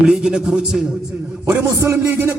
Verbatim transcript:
ലീഗിനെ കുറിച്ച് ഒരു മുസ്ലിം ലീഗിനെ